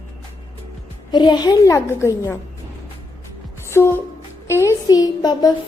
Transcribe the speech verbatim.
ਰਹਿਣ ਲੱਗ ਗਈਆਂ। ਸੋ ਇਹ ਸੀ ਬਾਬਾ